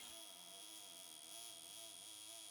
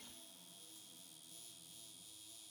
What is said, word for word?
(no speech)